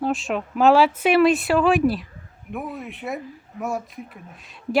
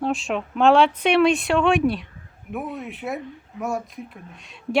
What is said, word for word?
Ну що, молодці ми сьогодні? Ну, ще молодці, звісно.